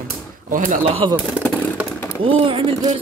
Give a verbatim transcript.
وهلا لاحظت اوه عمل بيرز